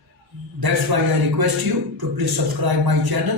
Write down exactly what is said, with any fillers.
That's why I request you to please subscribe my channel.